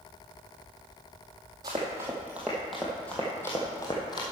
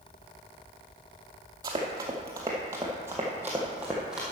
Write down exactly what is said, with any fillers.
(no speech)